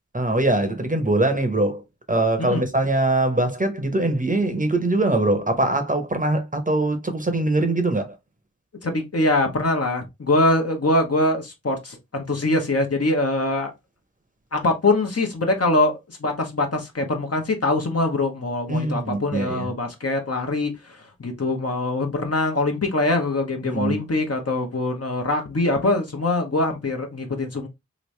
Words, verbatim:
Ah, oh ya, itu tadi kan bola nih, bro. Eh, kalau Mm-mm. misalnya basket gitu, N B A ngikutin juga nggak, bro? Apa atau pernah atau cukup sering dengerin gitu nggak? Sedih, ya pernah lah. Gua gua gua sports antusias ya. Jadi eh, apapun sih sebenarnya kalau sebatas-batas kayak permukaan sih tahu semua bro. Mau mau itu Hmm, apapun iya ya, iya. basket, lari gitu, mau berenang, Olimpik lah ya, game-game Hmm. Olimpik ataupun eh, rugby apa semua gua hampir ngikutin semua.